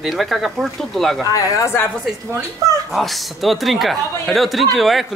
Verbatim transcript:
Ele vai cagar por tudo lá agora. Ah, é azar vocês que vão limpar. Nossa, tô a trinca. Cadê o trinca e o Hércules?